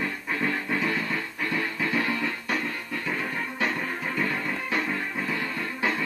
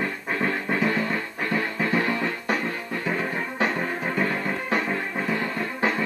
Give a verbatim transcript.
(no speech)